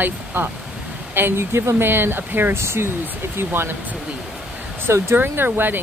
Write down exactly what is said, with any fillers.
life up. And you give a man a pair of shoes if you want him to leave. So during their wedding,